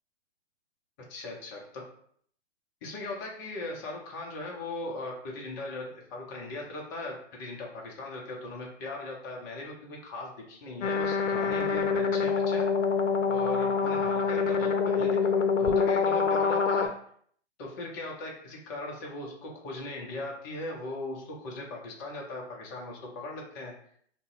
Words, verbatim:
अच्छा अच्छा। तो इसमें क्या होता है कि शाहरुख खान जो है वो अ, प्रीति जिंटा जो है, शाहरुख खान इंडिया से रहता है, प्रीति जिंटा पाकिस्तान से रहती है, और दोनों में प्यार हो जाता है। मैंने भी उतनी कोई खास देखी नहीं है, बस गाने इनके बड़े अच्छे हैं पिक्चर। और मैंने हाँ हल्का हल्का बहुत पहले देखा है। तो होता क्या है कि दोनों में प्यार हो जाता है। तो फिर क्या होता है, किसी कारण से वो उसको खोजने इंडिया आती है, वो उसको खोजने पाकिस्तान जाता है, पाकिस्तान में उसको पकड़ लेते हैं।